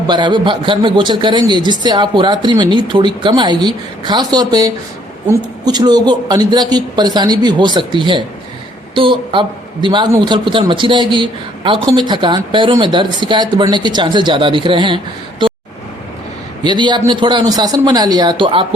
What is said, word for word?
बारहवें घर में गोचर करेंगे, जिससे आपको रात्रि में नींद थोड़ी कम आएगी। खास तौर पे उन कुछ लोगों को अनिद्रा की परेशानी भी हो सकती है। तो अब दिमाग में उथल पुथल मची रहेगी, आंखों में थकान, पैरों में दर्द, शिकायत बढ़ने के चांसेस ज़्यादा दिख रहे हैं। तो यदि आपने थोड़ा अनुशासन बना लिया तो आपको